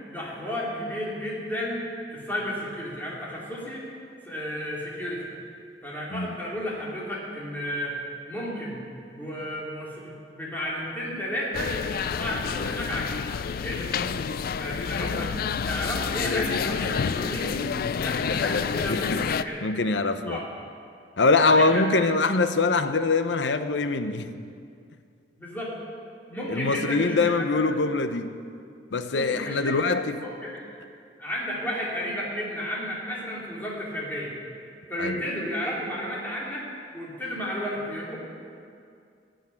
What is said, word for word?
ده حوار كبير جدا السايبر سكيورتي، انا تخصصي سكيورتي، فانا اقدر اقول لحضرتك ان ممكن بمعلومتين ثلاثه ممكن يعرفوا او لا. هو ممكن يبقى احنا السؤال عندنا دايما هياخدوا ايه مني بالظبط. المصريين دايما بيقولوا الجمله دي، بس احنا دلوقتي عندك واحد قريبك ابن عمك مثلا في وزاره الخارجيه، فبيبتدوا يعرفوا معلومات عنك ويبتدوا مع الوقت